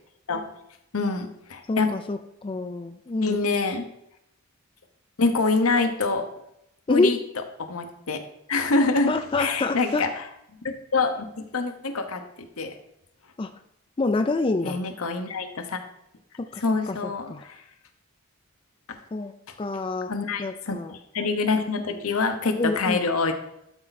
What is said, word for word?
うん。やっぱそっかそっか。うりん。ね、猫いないと無理と思って。なんか、ずっと、ずっと猫飼ってて、あ、もう長いんで、だ。猫いないとさ、そっかそそうそう、っかそっか。あ、そっか。こんな、なんその、か、一人暮らしの時はペットうんうん。飼えるお家